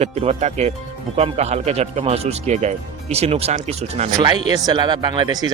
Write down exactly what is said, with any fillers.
तीव्रता के भूकंप का हल्के झटके महसूस किए गए। किसी नुकसान की सूचना नहीं। Fly ash सलादा Bangladeshi